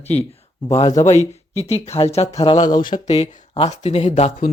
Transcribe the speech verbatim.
की बाळजाबाई किती खालच्या थराला जाऊ शकते आज तिने हे दाखवून